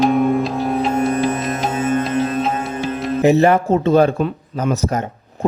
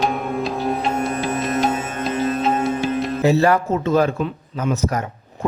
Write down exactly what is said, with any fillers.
എല്ലാ കൂട്ടുകാർക്കും നമസ്കാരം.